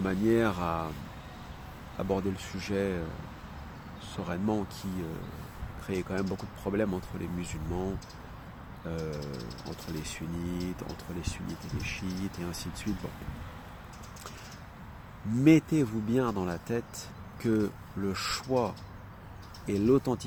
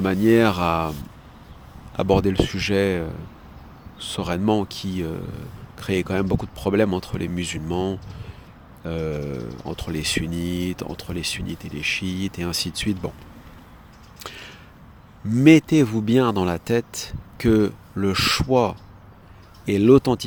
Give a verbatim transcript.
manière à aborder le sujet euh, sereinement qui euh, créait quand même beaucoup de problèmes entre les musulmans, euh, entre les sunnites, entre les sunnites et les chiites, et ainsi de suite. Bon. Mettez-vous bien dans la tête que le choix et l'authenticité